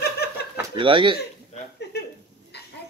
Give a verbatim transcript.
You like it?